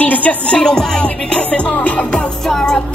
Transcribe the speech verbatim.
It's just a street on why we be cussing, uh, a rock star up.